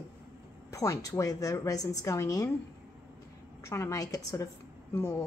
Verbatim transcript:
point where the resin's going in. I'm trying to make it sort of more